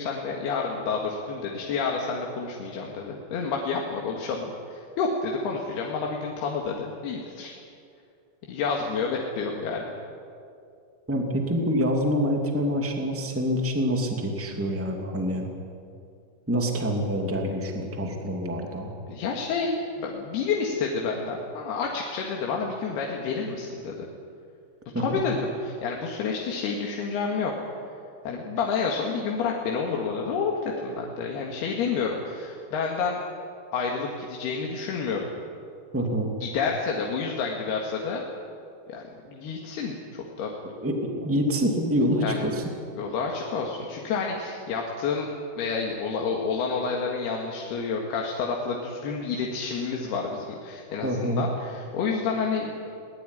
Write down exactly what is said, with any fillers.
seninle yarın daha doğrusu dün dedi işte yarın seninle konuşmayacağım dedi. Dedim bak yapma konuşalım. Yok dedi konuşmayacağım bana bir gün tanı dedi. İyi dedim. Yazmıyor bekliyorum yani. Ya peki bu yazmama etmeme aşaması senin için nasıl geçiyor yani? Hani nasıl kendini engelliyorsun bu tarz durumlarda? Ya şey bir gün istedi benden. Ama açıkça dedi bana bir gün ver, verir misin dedi. Hı Tabii hı. dedim. Yani bu süreçte şey düşüncem yok. Yani bana en son bir gün bırak beni olur mu dedi. Olur dedim ben de. Yani şey demiyorum. Benden ayrılıp gideceğini düşünmüyorum. Hı hı. Giderse de bu yüzden giderse de yani gitsin çok da E, Gitsin, yolu açık yani olsun. yolu açık olsun. Çünkü hani yaptığım veya ola- olan olayların yanlışlığı yok. Karşı tarafla düzgün bir iletişimimiz var bizim en Hı hı. azından. O yüzden hani